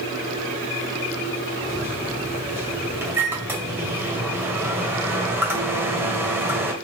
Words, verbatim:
(no speech)